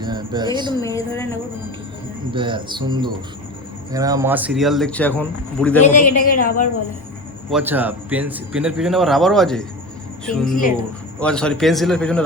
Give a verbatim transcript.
হ্যাঁ ব্যাস একদম মেরে ধরে নেবো তুমি ঠিক আছে ব্যাস সুন্দর এখানে মা সিরিয়াল দেখছে এখন বুড়িদের মতো এটাকে রাবার বলে ও আচ্ছা পেন পেনের পেছনে আবার রাবারও আছে সুন্দর ও সরি পেন্সিলের পেছনে